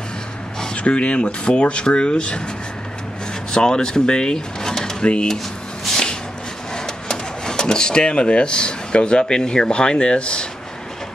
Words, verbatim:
screwed in with four screws, solid as can be. The the stem of this goes up in here behind this,